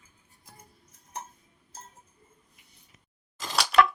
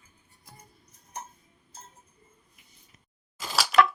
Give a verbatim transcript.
(no speech)